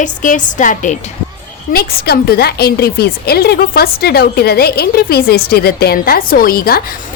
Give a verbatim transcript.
Let's get started. Next come to the entry fees. ಎಲ್ರಿಗೂ first doubt ಇರೋದೆ entry fees ಎಷ್ಟಿರುತ್ತೆ ಅಂತ. So ಈಗ